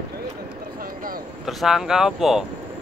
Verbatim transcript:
Tersangka. Tersangka apa?